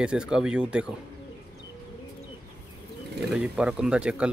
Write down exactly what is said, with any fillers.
इस इसका व्यू देखो। ये लो जी पार्क चेक कर